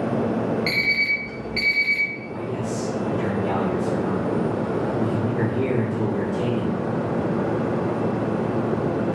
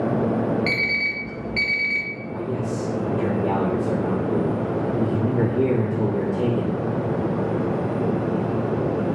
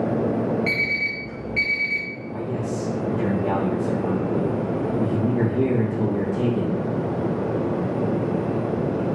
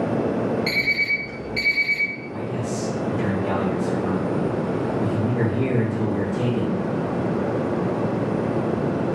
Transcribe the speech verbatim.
Here until we're taken.